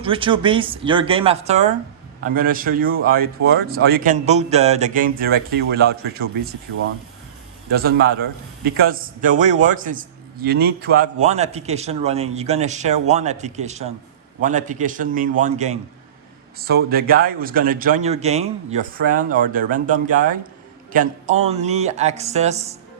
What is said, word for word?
Switch to Beast, your game after. I'm gonna show you how it works. Or you can boot the, the game directly without Ritual Beast if you want. Doesn't matter. Because the way it works is you need to have one application running. You're gonna share one application. One application means one game. So the guy who's gonna join your game, your friend or the random guy, can only access